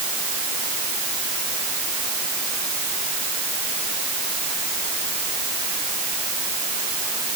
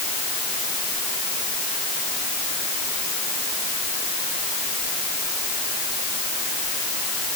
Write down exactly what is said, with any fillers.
(no speech)